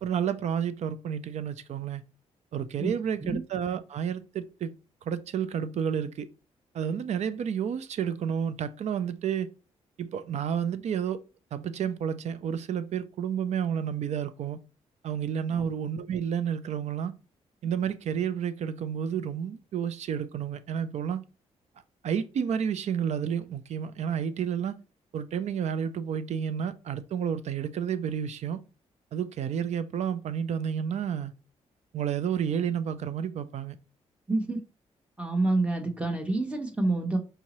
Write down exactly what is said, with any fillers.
ஒரு நல்ல ப்ராஜெக்ட்ல ஒர்க் பண்ணிட்டு இருக்கேன்னு வச்சுக்கோங்களேன். ஒரு ம். கரியர் பிரேக் எடுத்தா ஆயிரத்து எட்டு குடைச்சல், கடுப்புகள் இருக்கு. அத வந்து நெறைய பேர் யோசிச்சு எடுக்கணும். டக்குனு வந்துட்டு இப்போ நான் வந்துட்டு ஏதோ தப்பிச்சேன், பொழச்சேன். ஒரு சில பேர் குடும்பமே அவங்கள நம்பி தான் இருக்கும். அவங்க இல்லன்னா ஒரு ஒண்ணுமே இல்லன்னு இருக்கிறவங்கலாம், இந்த மாரி கரியர் பிரேக் எடுக்கும்போது ரொம்ப யோசிச்சு எடுக்கணுங்க. ஏன்னா இப்போலாம் ஐடி மாரி விஷயங்கள் அதுலயும் முக்கியமா. ஏன்னா ஐடிலலாம் ஒரு டைம் நீங்க வேலைய விட்டு போயிட்டீங்கன்னா, அடுத்தவங்கள ஒருத்தன் எடுக்கிறதே பெரிய விஷயம். அதுவும் கேரியர் கேப்லாம் பண்ணிட்டு வந்தீங்கன்னா, உங்கள ஏதோ ஒரு ஏலியனா பார்க்குற மாரி பார்ப்பாங்க. ஆமாங்க. அதுக்கான ரீசன்ஸ் நம்ம வந்து